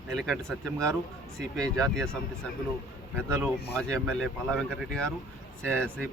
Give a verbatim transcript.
నెల్లికంటి సత్యం గారు, సిపిఐ జాతీయ సమితి సభ్యులు పెద్దలు మాజీ ఎమ్మెల్యే పల్లా వెంకటరెడ్డి గారు,